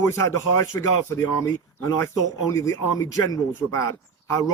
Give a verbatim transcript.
always had the highest regard for the army, and I thought only the army generals were bad. How